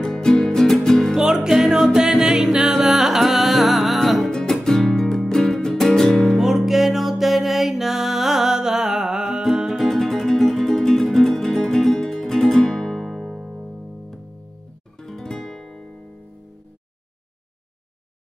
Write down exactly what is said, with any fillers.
porque no tenéis nada, porque no tenéis nada.